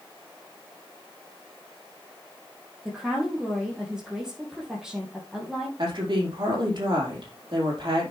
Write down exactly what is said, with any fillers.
The crowning glory of his graceful perfection of outline. After being partly dried, they were packed